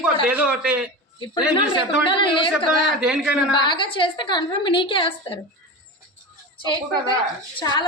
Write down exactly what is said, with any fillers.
ఏదో ఒకటి బాగా చేస్తే కన్ఫర్మ్ నీకే వేస్తారు. చాలా